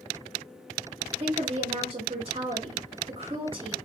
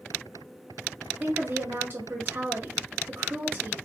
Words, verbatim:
Think of the amount of brutality, the cruelty,